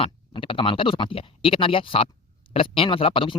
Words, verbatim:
अंत पद का मान होता है दो सौ पाँच दिया है। ए कितना दिया है सात प्लस एन मतलब पदों की